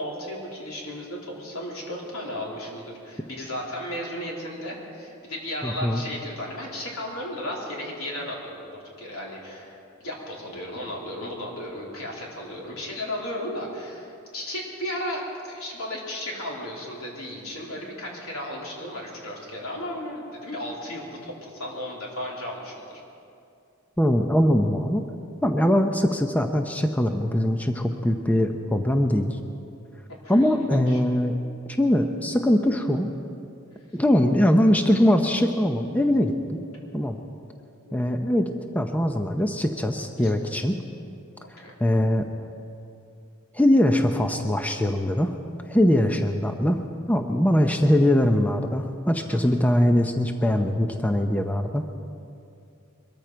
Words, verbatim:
altı yıllık ilişkimizde toplasam üç dört tane almışımdır. Biri zaten mezuniyetinde. Bir de bir yandan şey diyordu hani ben çiçek almıyorum da rastgele hediyeler alıyorum durduk yere. Hani yapboz alıyorum, onu alıyorum, bunu alıyorum, kıyafet alıyorum, bir şeyler alıyorum da çiçek bir ara işte bana hiç çiçek almıyorsun dediği için böyle birkaç kere almışlığım var, üç dört kere ama dedim ya altı yılda toplasam on defa önce almışımdır. Hmm, anladım abi. Tamam, ya ben sık sık zaten çiçek alırım. Bu bizim için çok büyük bir problem değil. Ama eee, şimdi sıkıntı şu. Tamam ya ben işte cumartesi çiçek almam. Evine gittim. Tamam. Eee eve gittikten sonra hazırlanacağız. Çıkacağız yemek için. Eee hediyeleşme faslı başlayalım dedi. Hediyeleşelim derdi. Tamam, bana işte hediyelerim vardı. Açıkçası bir tane hediyesini hiç beğenmedim. İki tane hediye vardı.